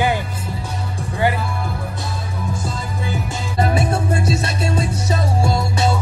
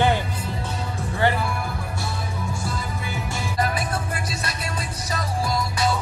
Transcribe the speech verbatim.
Hey, ready?